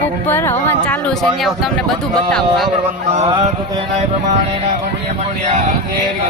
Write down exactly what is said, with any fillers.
ઉપર હવન ચાલુ છે, ત્યાં હું તમને બધું બતાવું.